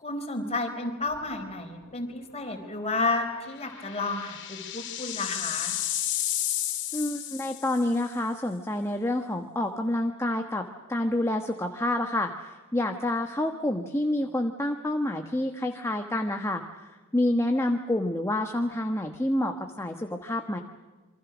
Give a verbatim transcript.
คุณสนใจเป็นเป้าหมายไหนเป็นพิเศษหรือว่าที่อยากจะลองหาคนพูดคุยล่ะคะอืมในตอนนี้นะคะสนใจในเรื่องของออกกำลังกายกับการดูแลสุขภาพอะค่ะอยากจะเข้ากลุ่มที่มีคนตั้งเป้าหมายที่คล้ายๆกันนะคะมีแนะนำกลุ่มหรือว่าช่องทางไหนที่เหมาะกับสายสุขภาพไหม